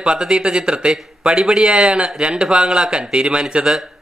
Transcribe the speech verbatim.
പദ്ധതിയിട്ട ചിത്രത്തെ പടിപടിയായാണ് രണ്ട് ഭാഗങ്ങളാക്കാൻ തീരുമാനിച്ചത്.